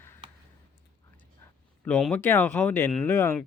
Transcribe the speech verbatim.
หลวงพ่อแก้วเขาเด่นเรื่อง